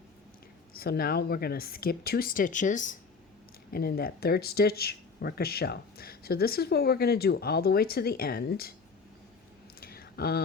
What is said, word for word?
So now we're going to skip two stitches, and in that third stitch, work a shell. So this is what we're going to do all the way to the end. Um,